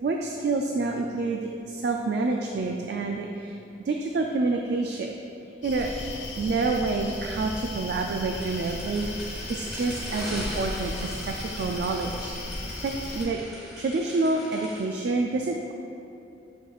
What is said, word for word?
Work skills now include self-management and digital communication. You know, knowing how to collaborate remotely is just as important as technical knowledge. Tech, you know, traditional education doesn't